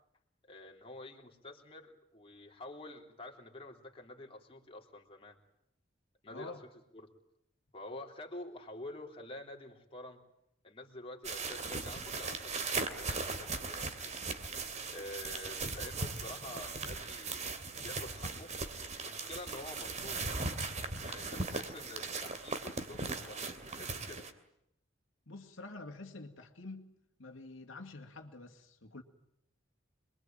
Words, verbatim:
آه، ان هو يجي مستثمر ويحول. انت عارف ان بيراميدز ده كان نادي الاسيوطي اصلا زمان، نادي اه. الاسيوطي سبورت. فهو خده وحوله خلاه نادي محترم. الناس دلوقتي بقت شايفة- كمان بص يا أحمد، آه، لانه بصراحه نادي بياخد حقه. المشكله ان هو مظلوم. بحس ان التحكيم بيظلم الناس كده. بص الصراحه انا بحس ان التحكيم ما بيدعمش غير حد بس وكل